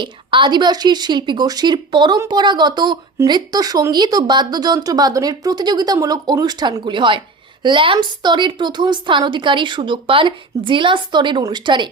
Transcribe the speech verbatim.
আদিবাসী শিল্পী গোষ্ঠীর পরম্পরাগত নৃত্য সঙ্গীত ও বাদ্যযন্ত্র বাদনের প্রতিযোগিতামূলক অনুষ্ঠানগুলি হয়। ল্যাম্প স্তরের প্রথম স্থান অধিকারী সুযোগ পান জেলা স্তরের অনুষ্ঠানে।